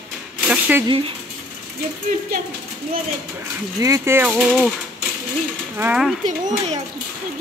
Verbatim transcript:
Ça je t'ai dit. J'ai plus de quatre, nous avec. Du terreau. Oui, hein? Du terreau et un truc très bien.